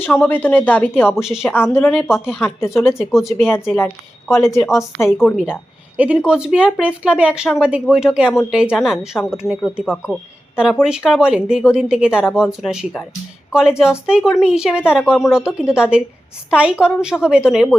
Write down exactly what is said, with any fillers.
সমবেতনের দাবিতে অবশেষে আন্দোলনের পথে হাঁটতে চলেছে কোচবিহার জেলার কলেজের অস্থায়ী কর্মীরা। এদিন কোচবিহার প্রেস ক্লাবে এক সাংবাদিক বৈঠকে এমনটাই জানান সংগঠনের কর্তৃপক্ষ। তারা পরিষ্কার বলেন, দীর্ঘদিন থেকে তারা বঞ্চনার শিকার। কলেজে অস্থায়ী কর্মী হিসেবে তারা কর্মরত, কিন্তু তাদের স্থায়ীকরণ সহ বেতনের